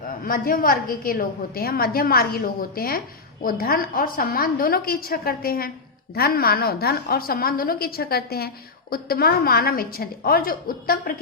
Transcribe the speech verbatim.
मध्यम वर्ग के लोग होते हैं, मध्यम मार्गी लोग होते हैं, वो धन और सम्मान दोनों की इच्छा करते हैं। धन मानव धन और सम्मान दोनों की इच्छा करते हैं। उत्तमा मानम इच्छन्ति, और जो उत्तम